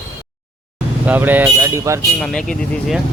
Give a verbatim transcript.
તો આપણે ગાડી પાર્કિંગમાં મેકી દીધી છે.